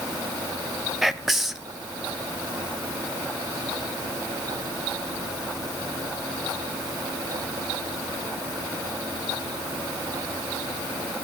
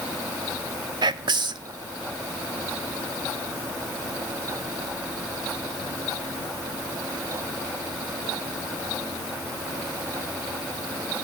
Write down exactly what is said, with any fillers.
X.